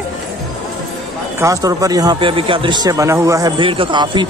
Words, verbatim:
खास तौर पर यहाँ पे अभी क्या दृश्य बना हुआ है, भीड़ का काफ़ी